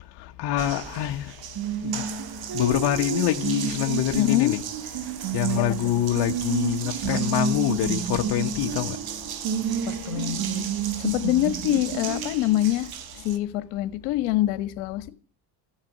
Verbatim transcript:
Ah, ah, beberapa hari ini lagi senang dengerin ini Mhm. nih, yang lagu lagi ngetren Mangu dari four twenty, tau nggak? four twenty. Sempet denger sih, eee, apa namanya, si four twenty tuh yang dari Sulawesi.